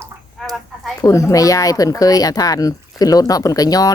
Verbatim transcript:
พุ่นแม่ยายเพิ่นเคยเอาทานขึ้นรถเนาะเพิ่นก็ย่อ